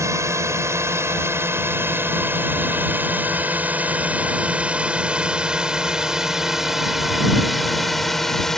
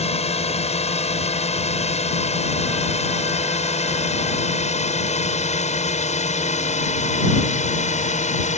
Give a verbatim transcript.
(no speech)